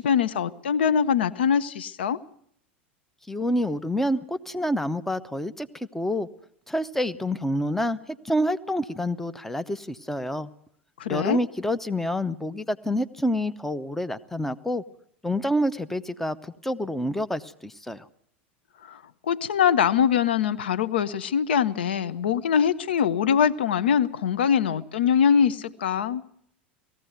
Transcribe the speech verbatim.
주변에서 어떤 변화가 나타날 수 있어? 기온이 오르면 꽃이나 나무가 더 일찍 피고 철새 이동 경로나 해충 활동 기간도 달라질 수 있어요. 그래? 여름이 길어지면 모기 같은 해충이 더 오래 나타나고 농작물 재배지가 북쪽으로 옮겨갈 수도 있어요. 꽃이나 나무 변화는 바로 보여서 신기한데, 모기나 해충이 오래 활동하면 건강에는 어떤 영향이 있을까?